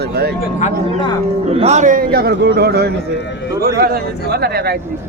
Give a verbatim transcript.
ভাই না রে ইয়া করে গুড হট হয়ে নিছে গুড হট হয়ে নিছে কথা রে ভাই